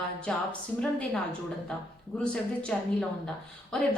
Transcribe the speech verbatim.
ਜਾਪ ਸਿਮਰਨ ਦੇ ਨਾਲ ਜੋੜਨ ਦਾ, ਗੁਰੂ ਸਾਹਿਬ ਦੇ ਚਰਨੀ ਲਾਉਣ ਦਾ। ਔਰ